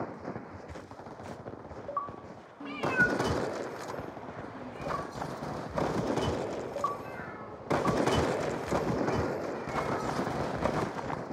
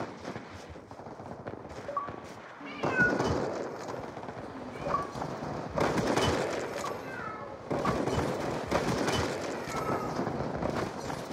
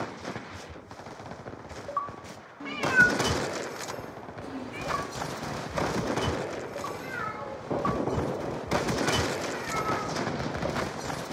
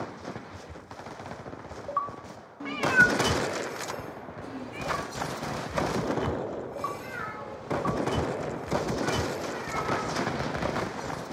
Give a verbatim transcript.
(no speech)